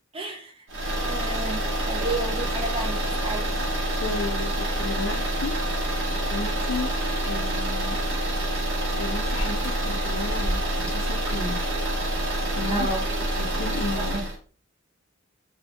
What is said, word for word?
Eee, tadi lanjut saya tanya sekali, Mmm, pertama sih pertama sih, eee, kayaknya saya sih kebetulan lagi sepi ya, karena Kalau gitu mhm. banget.